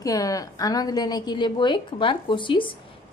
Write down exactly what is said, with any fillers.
आनंद लेने के लिए वो एक बार कोशिश